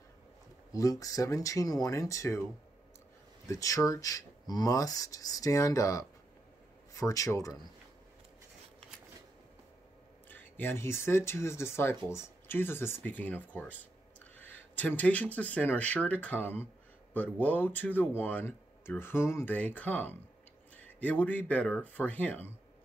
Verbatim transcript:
Luke seventeen, one and two, the church must stand up for children. And he said to his disciples, Jesus is speaking, of course, temptations to sin are sure to come, but woe to the one through whom they come. It would be better for him